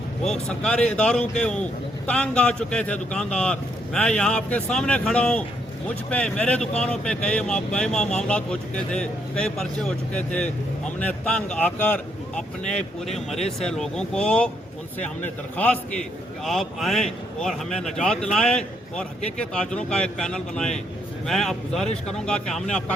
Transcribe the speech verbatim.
वो सरकारी इदारों के हूँ, तंग आ चुके थे दुकानदार। मैं यहाँ आपके सामने खड़ा हूँ, मुझ पे मेरे दुकानों पे कई बेईमान मामला हो चुके थे, कई पर्चे हो चुके थे। हमने तंग आकर अपने पूरे मरे से लोगों को उनसे हमने दरख्वास्त की कि आप आएँ और हमें निजात दिलाएँ और हकीकी ताजरों का एक पैनल बनाएँ। मैं अब गुजारिश करूँगा कि हमने आपका